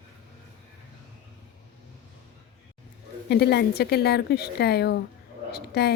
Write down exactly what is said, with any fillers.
എൻ്റെ ലഞ്ചൊക്കെ എല്ലാവർക്കും ഇഷ്ടമായോ? ഇഷ്ടമായി